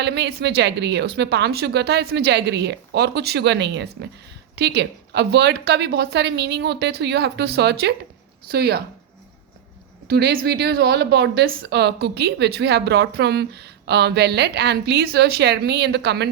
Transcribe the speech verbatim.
वाले में इसमें जैगरी है, उसमें पाम शुगर था, इसमें जैगरी है और कुछ शुगर नहीं है इसमें, ठीक है। अब वर्ड का भी बहुत सारे मीनिंग होते हैं, so you have to search it. सो या today's video is all about this uh, cookie which we have brought from uh, Wellnet, and please uh, share me in the comment